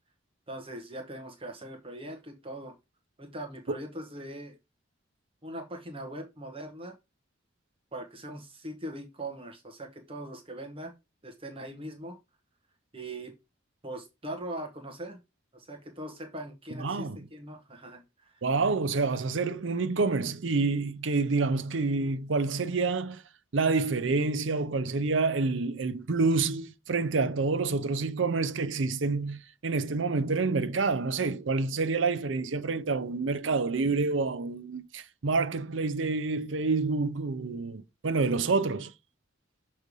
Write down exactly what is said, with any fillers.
Entonces ya tenemos que hacer el proyecto y todo. Ahorita mi proyecto es de una página web moderna para que sea un sitio de e-commerce, o sea que todos los que vendan estén ahí mismo y pues darlo a conocer, o sea que todos sepan quién existe y Wow, quién no. wow, o sea, vas a hacer un e-commerce y que digamos que cuál sería la diferencia o cuál sería el, el plus frente a todos los otros e-commerce que existen en este momento en el mercado. No sé, cuál sería la diferencia frente a un Mercado Libre o a un marketplace de Facebook o, bueno, de los otros.